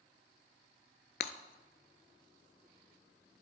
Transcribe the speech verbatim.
(no speech)